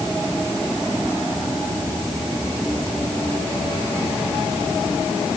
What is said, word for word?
(no speech)